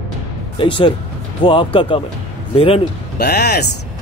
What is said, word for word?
नहीं सर, वो आपका काम है, मेरा नहीं। बस